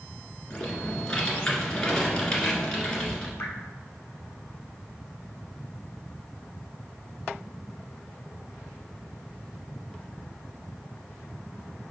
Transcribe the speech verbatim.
(no speech)